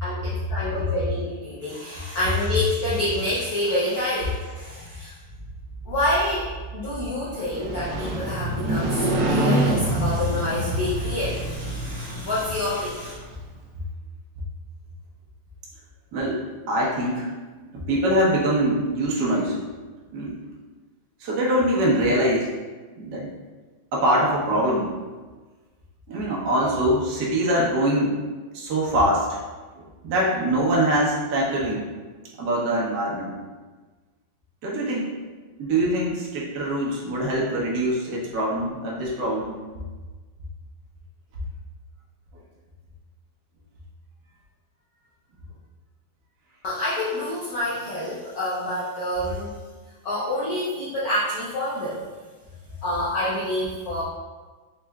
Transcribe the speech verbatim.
and it's kind of very irritating and makes the day, next day very tiring. Why do you think that people have become so careless about the noise they create? What's your take? Well, I think people have become used to noise. Hmm. So they don't even realize that a part of a problem. I mean, also, cities are growing so fast that no one has time to think about the environment. Don't you think? Do you think stricter rules would help reduce its problem, uh, this problem? Uh, I think rules might help, uh, but um, uh, only if people actually follow them. Uh, I believe uh,